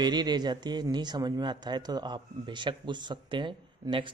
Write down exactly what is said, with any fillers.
Query रह जाती है, नहीं समझ में आता है तो आप बेशक पूछ सकते हैं। नेक्स्ट